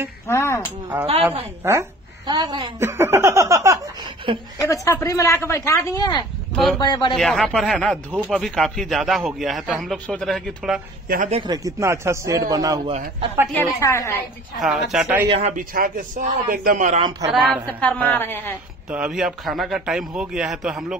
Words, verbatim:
एक छपरी में लाकर बैठा दिए हैं बहुत बड़े बड़े। यहाँ पर है ना धूप अभी काफी ज्यादा हो गया है, तो हम लोग सोच रहे हैं कि थोड़ा यहाँ देख रहे हैं कितना अच्छा शेड बना हुआ है और पटिया बिछा है। हाँ, चटाई यहाँ बिछा के सब एकदम आराम फरमा रहे हैं। तो अभी अब खाना का टाइम हो गया है, तो हम लोग